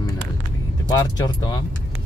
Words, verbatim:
departure to, ma'am.